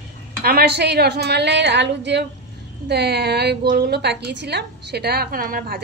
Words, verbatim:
আমার সেই রসমালাইয়ের আলু যে গোলগুলো পাকিয়েছিলাম সেটা এখন আমার ভাজা